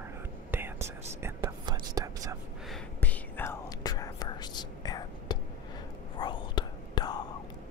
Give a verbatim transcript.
who dances in the footsteps of P L Travers and Roald Dahl.